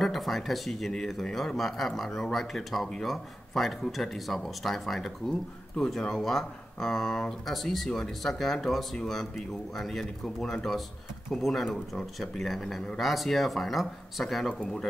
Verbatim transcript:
the file touch in it so my app my right click top here find cool thirty sub style find the cool to general uh as easy on the second dot c one p o and the component dot component of check be line and that's here fine no second computer